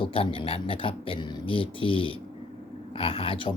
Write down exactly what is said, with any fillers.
ทุกท่านอย่างนั้นนะครับเป็นมีดที่หาชม